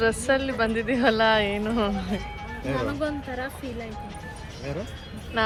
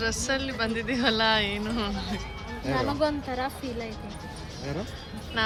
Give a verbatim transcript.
ಬಸ್ಸಲ್ಲಿ ಬಂದಿದ್ದೀವಲ್ಲ ಏನು ನಮಗೊಂಥರ ಫೀಲ್ ಆಯ್ತು.